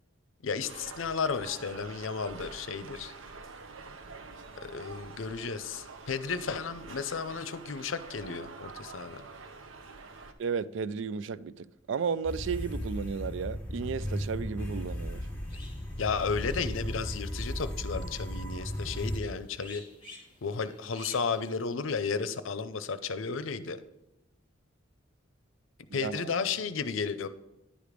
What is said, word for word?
Ya istisnalar var işte. Lamine Yamal'dır, şeydir. Ee, göreceğiz. Pedri falan mesela bana çok yumuşak geliyor orta sahada. Evet, Pedri yumuşak bir tık. Ama onları şey gibi kullanıyorlar ya. Iniesta, Xavi gibi kullanıyorlar. Ya öyle de yine biraz yırtıcı topçulardı Xavi, Iniesta şeydi yani Xavi. Bu hal- halı saha abileri olur ya, yere sağlam basar, Xavi öyleydi. Pedri Yani daha şey gibi geliyor.